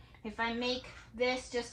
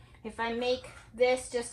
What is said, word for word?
If I make this just